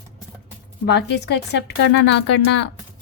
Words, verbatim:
बाकी इसको एक्सेप्ट करना ना करना